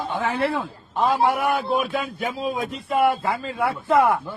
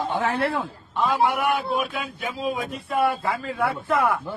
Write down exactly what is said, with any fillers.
હવે લઈ લો. આ મારા ગોરધન જમ્મુ વજીસા જામીન રાખતા